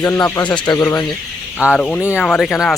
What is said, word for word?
জন্য আপনারা চেষ্টা করবেন যে। আর উনি আমার এখানে